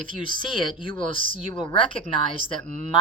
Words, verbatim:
If you see it, you will you will recognize that my